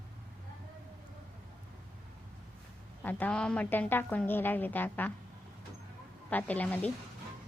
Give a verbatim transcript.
आता मटण टाकून घ्यायला लागले त्या का पातेल्यामध्ये.